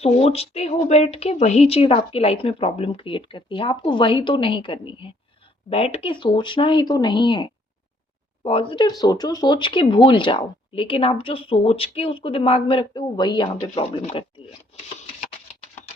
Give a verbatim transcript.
सोचते हो बैठ के वही चीज़ आपकी लाइफ में प्रॉब्लम क्रिएट करती है। आपको वही तो नहीं करनी है, बैठ के सोचना ही तो नहीं है। पॉजिटिव सोचो, सोच के भूल जाओ, लेकिन आप जो सोच के उसको दिमाग में रखते हो वही यहाँ पे प्रॉब्लम करती है।